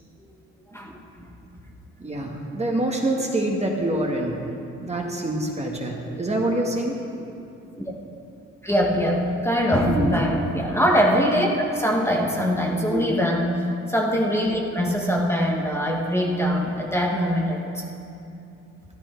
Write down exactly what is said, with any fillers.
Yeah, the emotional state that you're in, that seems fragile. Is that what you're saying? Yep, yep, kind of, kind of, yeah. Not every day, but sometimes, sometimes. Only when something really messes up and uh, I break down. At that moment, I would say.